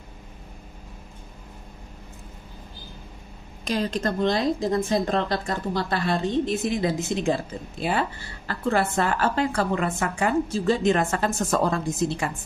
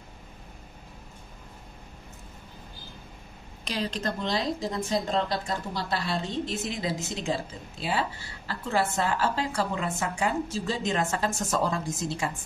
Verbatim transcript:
Oke, ayo kita mulai dengan central card kartu matahari di sini dan di sini Garden ya. Aku rasa apa yang kamu rasakan juga dirasakan seseorang di sini Cancer.